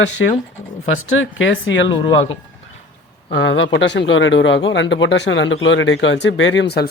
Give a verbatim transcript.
Potassium first KCl உருவாகும், அதான் potassium chloride உருவாகும். ரெண்டு பொட்டாசியம் ரெண்டு குளோரைடு வச்சு பேரியம் சல்ஃபேட்